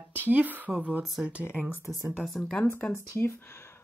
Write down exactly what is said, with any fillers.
tief verwurzelte Ängste sind. Das sind ganz, ganz tief